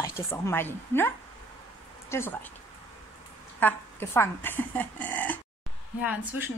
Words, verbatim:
Reicht jetzt auch, Miley, ne? Das reicht. Ha, gefangen. Ja, inzwischen